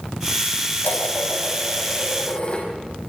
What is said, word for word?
(no speech)